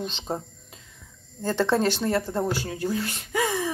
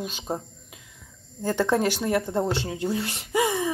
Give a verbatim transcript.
ушко. Это, конечно, я тогда очень удивлюсь.